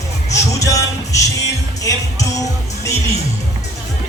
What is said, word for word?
Suzanne Shil M two lily.